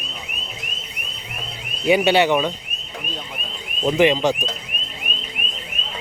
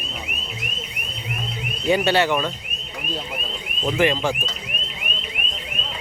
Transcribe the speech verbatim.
ಏನು ಬೆಲೆ ಆಗವಣ? ಒಂದು ಎಂಬತ್ತು.